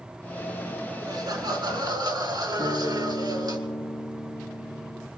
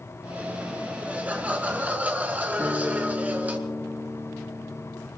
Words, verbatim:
(no speech)